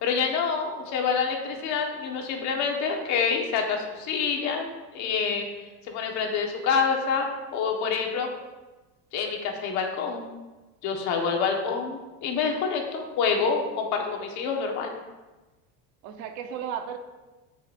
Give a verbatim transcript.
Pero ya no, se va la electricidad y uno simplemente, ok, saca su silla, eh, se pone enfrente de su casa, o por ejemplo, en mi casa hay balcón, yo salgo al balcón y me desconecto, juego, comparto con mis hijos, normal. O sea que eso les ha